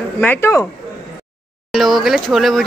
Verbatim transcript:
मैं तो लोगों के लिए छोले भटूरे